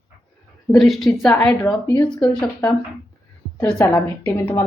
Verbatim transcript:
दृष्टीचा I drop use करू शकता. तर चला भेटते मी तुम्हाला